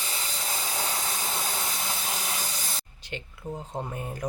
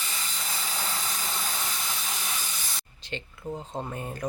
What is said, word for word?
เช็ครั่วคอมเมโล